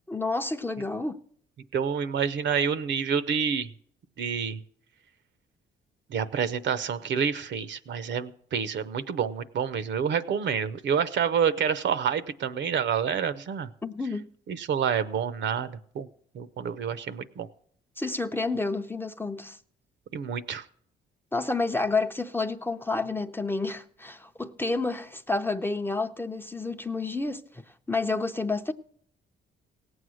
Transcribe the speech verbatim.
Nossa, que legal. Então imagina aí o nível de, de, de apresentação que ele fez. Mas é peso, é muito bom, muito bom mesmo. Eu recomendo. Eu achava que era só hype também da galera. Eu disse, ah, Uhum. isso lá é bom, nada. Pô, eu, quando eu vi, eu achei muito bom. Se surpreendeu no fim das contas. E muito. Nossa, mas agora que você falou de conclave, né, também, o tema estava bem alta nesses últimos dias, mas eu gostei bastante.